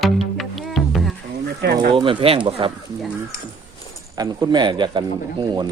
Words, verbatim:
แม่แพงค่ะโอ้แม่แพงบ่ครับอันคุณแม่อยากกันหู